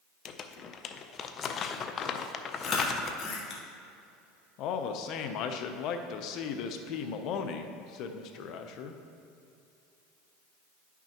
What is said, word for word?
All the same, I should like to see this P. Maloney, said Mister Asher.